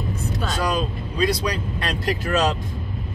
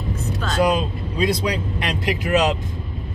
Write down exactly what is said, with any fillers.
But. So we just went and picked her up